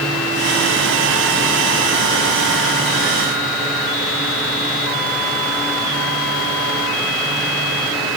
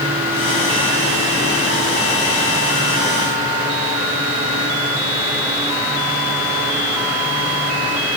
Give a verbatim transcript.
(no speech)